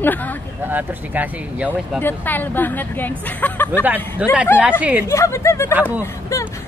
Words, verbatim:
Uh, terus dikasih, ya wes bagus. Detail banget, gengs. Lu tak, lu tak jelasin. Iya betul betul. Aku, betul.